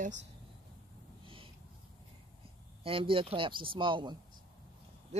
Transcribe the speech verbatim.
And bill clamps, the small ones.